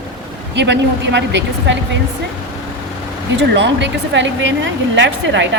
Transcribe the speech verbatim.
ये बनी होती है हमारी ब्रेकियोसेफेलिक वेन से। ये जो लॉन्ग ब्रेकियोसेफेलिक वेन है ये लेफ्ट से राइट